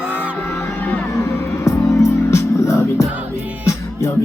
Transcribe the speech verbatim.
Lovey-dovey.